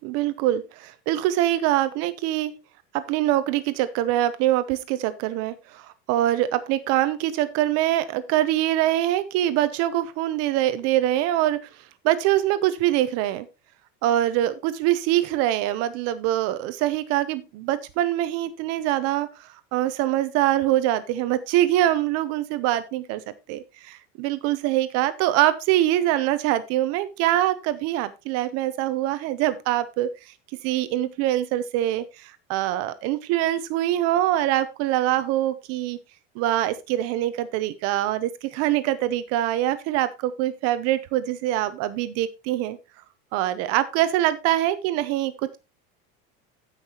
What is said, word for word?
बिल्कुल, बिल्कुल सही कहा आपने कि अपनी नौकरी के चक्कर में, अपने ऑफ़िस के चक्कर में और अपने काम के चक्कर में कर ये रहे हैं कि बच्चों को फ़ोन दे रहे दे रहे हैं और बच्चे उसमें कुछ भी देख रहे हैं और कुछ भी सीख रहे हैं। मतलब अ, सही कहा कि बचपन में ही इतने ज़्यादा अ, समझदार हो जाते हैं बच्चे कि हम लोग उनसे बात नहीं कर सकते। बिल्कुल सही कहा। तो आपसे ये जानना चाहती हूँ मैं, क्या कभी आपकी लाइफ़ में ऐसा हुआ है जब आप किसी इन्फ्लुएंसर से अ, इन्फ्लुएंस हुई हो और आपको लगा हो कि वाह! इसके रहने का तरीका और इसके खाने का तरीका या फिर आपका कोई फ़ेवरेट हो जिसे आप अभी देखती हैं और आपको ऐसा लगता है कि नहीं कुछ